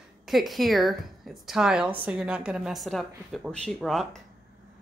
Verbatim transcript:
kick here, it's tile, so you're not going to mess it up if it were sheetrock.